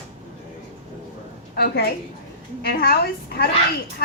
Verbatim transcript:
Okay. And how is how do we how